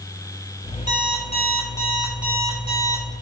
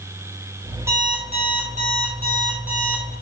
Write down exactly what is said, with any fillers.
(no speech)